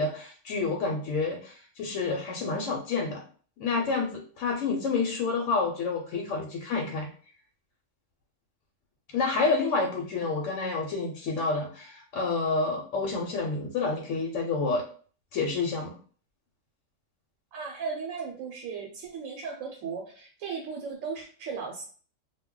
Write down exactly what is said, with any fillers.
剧，我感觉就是还是蛮少见的。那这样子，他听你这么一说的话，我觉得我可以考虑去看一看。那还有另外一部剧呢，我刚才我记得你提到的，呃，哦，我想不起来名字了，你可以再给我解释一下吗？啊，还有另外一部是《清明上河图》，这一部就都是老